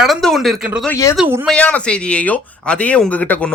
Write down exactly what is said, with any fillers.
நடந்து கொண்டு இருக்கின்றதோ எது உண்மையான செய்தியையோ அதையே உங்ககிட்ட கொண்டு